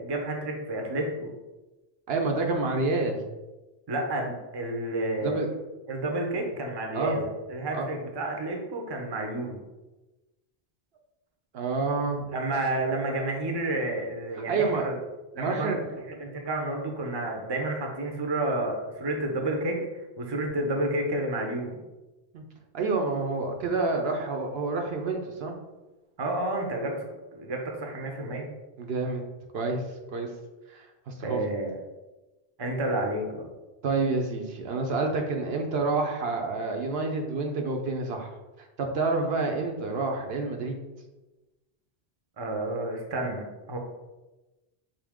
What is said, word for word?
جاب هاتريك في اتلتيكو. ايوه ما ده كان مع ريال. لا ال دبل الدبل كيك كان مع ريال. اه الهاتريك اه بتاع اتلتيكو كان مع اليوفي. اه لما لما جماهير يعني ايوه ما احنا ما لما اخر كنا احنا بنشجع رونالدو كنا دايما حاطين صورة صورة الدبل كيك وصورة الدبل كيك اللي مع اليوفي. ايوه ما هو كده راح، هو هو راح يوفنتوس صح. اه اه انت اجابتك اجابتك صح مية في المية. جامد، كويس كويس. استغفر. آه انت اللي عليك بقى. طيب يا سيدي، انا سألتك ان امتى راح آه، يونايتد وانت جاوبتني صح. طب تعرف بقى امتى راح ريال مدريد؟ آه استنى اهو.